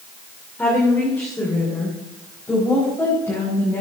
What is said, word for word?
Having reached the river, the wolf led down the